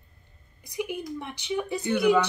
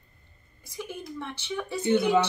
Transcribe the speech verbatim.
Is he eating my chip? Is he, he eating